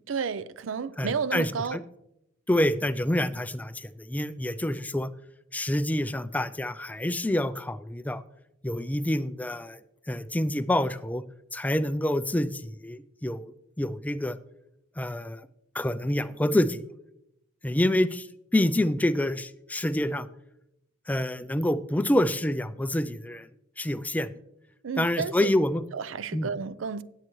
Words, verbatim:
对，可能没有嗯，那么但是它高。对，但仍然它是拿钱的。因也就是说，实际上大家还是要考虑到有一定的，呃，经济报酬，才能够自己有有这个，呃，可能养活自己。呃，因为毕竟这个世世界上，呃，能够不做事养活自己的人是有限的。当嗯，然，分所以我们析有还是嗯。更更